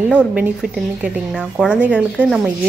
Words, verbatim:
நல்ல ஒரு பெனிஃபிட் என்ன கேட்டிங்கன்னா, குழந்தைகளுக்கு நம்ம